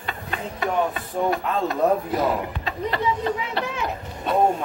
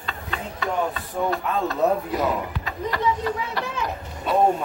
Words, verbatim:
Thank y'all so, I love y'all. We love you right back. Oh my.